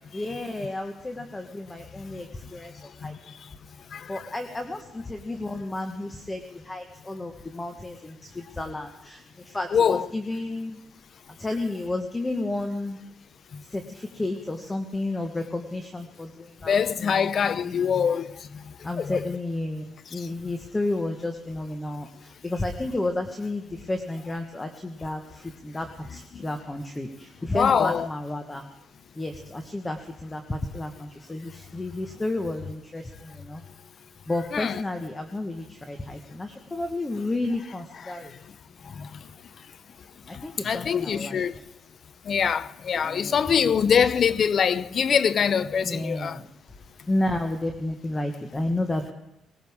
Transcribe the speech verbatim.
Yeah, I would say that has been my only experience of hiking. But I, I once interviewed one man who said he hikes all of the mountains in Switzerland. In fact, he was Whoa. giving, I'm telling you, he was giving one certificate or something of recognition for doing that. Best hiker in the world. I'm telling you, he- his story was just phenomenal because I think he was actually the first Nigerian to achieve that feat in that particular country, the first black Wow. man rather, yes, to achieve that feat in that particular country. So his his, his story was interesting, you know. But personally, I've not really tried hiking. I should probably really consider it. I think it's I something think I you would like. should. Yeah, yeah. It's something you will definitely like, given the kind of person you are. Yeah. Nah, I would definitely like it. I know that